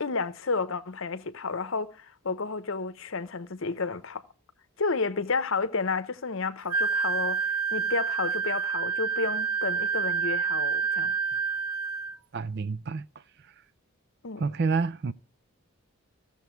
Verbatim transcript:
一两次我跟朋友一起跑，然后我过后就全程自己一个人跑，就也比较好一点啦。就是你要跑就跑哦，你不要跑就不要跑，就不用跟一个人约好这样。啊，明白。嗯，OK 啦，嗯。